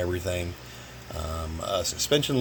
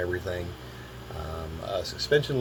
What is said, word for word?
everything. Um, a suspension